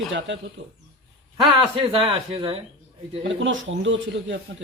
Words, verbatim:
যাতায়াত হতো? হ্যাঁ, আসে যায় আসে যায়। কোনো সন্দেহ ছিল কি আপনাদের?